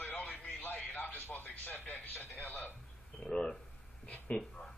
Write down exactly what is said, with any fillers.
It only mean light, and I'm just supposed to accept that and shut the hell up. Right.